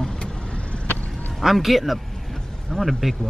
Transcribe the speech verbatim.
I'm getting a, I want a big one.